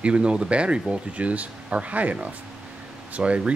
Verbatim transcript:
even though the battery voltages are high enough. So I